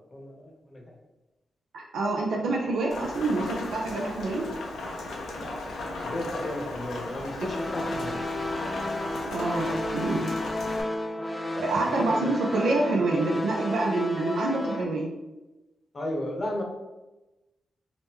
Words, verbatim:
اه انت في جامعه حلوان اصلا المؤسسه بتاعتك جامعه حلوان. اه قعدت اربع سنين في الكليه في حلوان، بتتنقل بقى من من عندك لحلوان. ايوه لا،